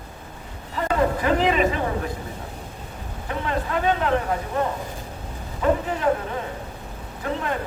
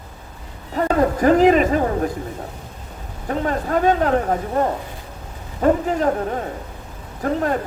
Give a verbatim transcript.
하고 정의를 세우는 것입니다. 정말 사명감을 가지고 범죄자들을 정말